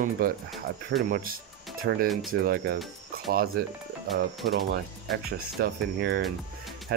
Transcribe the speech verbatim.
but I pretty much turned it into like a closet, uh, put all my extra stuff in here and